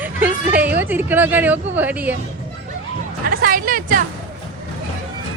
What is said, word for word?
ചിരിക്കണോക്കാണ് ഓക്ക് പേടിയ അവിടെ സൈഡിൽ വെച്ചാ